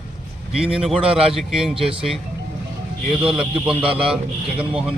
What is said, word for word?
దీనిని కూడా రాజకీయం చేసి ఏదో లబ్ధి పొందాలా జగన్మోహన్